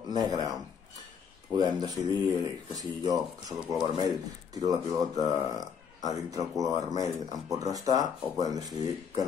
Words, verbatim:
negre. Podem decidir que si jo, que soc de color vermell, tiro la pilota a dintre el color vermell em pot restar, o podem decidir que